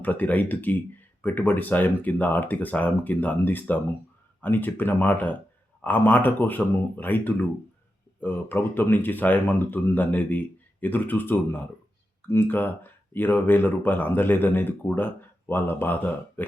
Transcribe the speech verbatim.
ప్రతి రైతుకి పెట్టుబడి సాయం కింద ఆర్థిక సాయం కింద అందిస్తాము అని చెప్పిన మాట, ఆ మాట కోసము రైతులు ప్రభుత్వం నుంచి సాయం అందుతుందనేది ఎదురు చూస్తూ ఉన్నారు. ఇంకా ఇరవై వేల రూపాయలు అందలేదనేది కూడా వాళ్ళ బాధ.